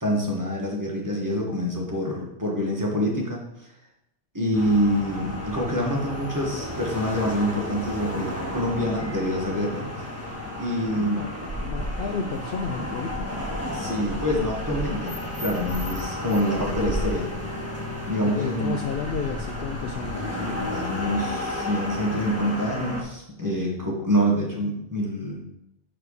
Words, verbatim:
tan sonada de las guerrillas y eso comenzó por, por violencia política y, y como que se han matado muchas personas demasiado importantes de la política colombiana debido a esa guerra. Y matado personas en política. Sí, pues no actualmente, claramente, es como la parte de la historia. Digamos que estamos hablando de hace cuántos años. ciento cincuenta años, eh, no, de hecho, mil,